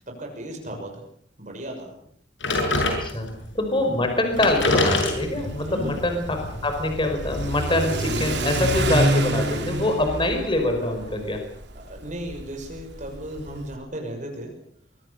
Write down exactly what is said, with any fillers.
तब का टेस्ट था बहुत बढ़िया था। अच्छा, तो वो मटन डाल के बनाते थे क्या? मतलब मटन आप आपने क्या बताया, मटन, चिकन ऐसा कुछ डाल के बनाते थे, वो अपना ही फ्लेवर था उनका क्या? अ, नहीं, जैसे तब हम जहाँ पे रहते थे